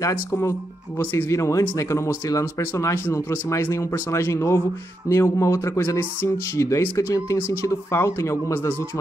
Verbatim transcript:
como vocês viram antes, né, que eu não mostrei lá nos personagens, não trouxe mais nenhum personagem novo, nem alguma outra coisa nesse sentido. É isso que eu tenho sentido falta em algumas das últimas